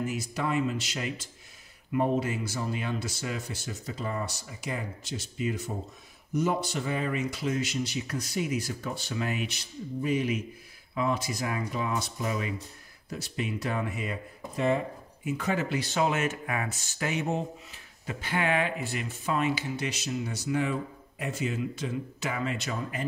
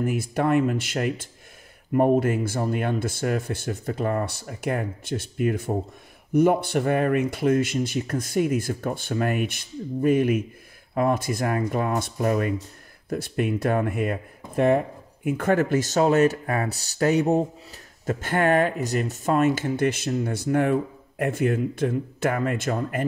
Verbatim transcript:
these diamond-shaped mouldings on the undersurface of the glass. Again, just beautiful. Lots of air inclusions. You can see these have got some age. Really artisan glass blowing that's been done here. They're incredibly solid and stable. The pair is in fine condition. There's no evident damage on any